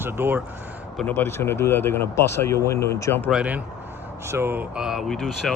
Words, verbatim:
a door, but nobody's gonna do that. They're gonna bust out your window and jump right in. So uh, we do sell